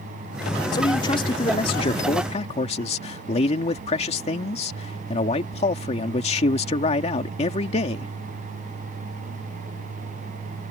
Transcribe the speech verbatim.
So he entrusted to the messenger four pack horses laden with precious things, and a white palfrey on which she was to ride out every day.